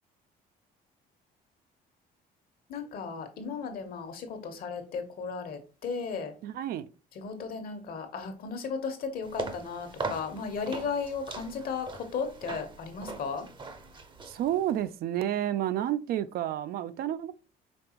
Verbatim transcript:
なんか今までまあお仕事されてこられて、はい。仕事でなんか、あ、この仕事しててよかったなとか、まあ、やりがいを感じたことってありますか？そうですね。まあ、なんていうか、まあ、歌の